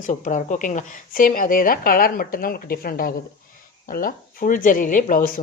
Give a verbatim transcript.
சூப்பராக இருக்கும். ஓகேங்களா? சேம் அதே தான், கலர் மட்டும்தான் உங்களுக்கு டிஃப்ரெண்ட் ஆகுது. நல்லா ஃபுல் ஜரியிலே ப்ளவுஸ்